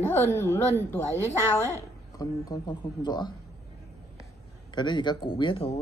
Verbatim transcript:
Hơn Luân tuổi hay sao ấy. Con con con không rõ. Cái đấy thì các cụ biết thôi.